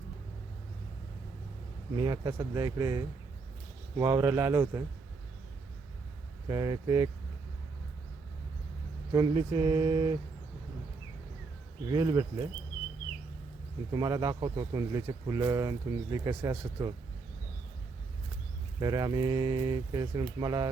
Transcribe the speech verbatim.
मी आता सध्या इकडे वावराला आलो होतं, तर ते एक तोंडलीचे वेल भेटले. तुम्हाला दाखवतो तोंडलीचे फुलं, तोंडली कसे असतो. तर आम्ही ते तुम्हाला